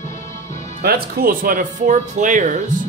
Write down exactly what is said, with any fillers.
That's cool. So out of four players,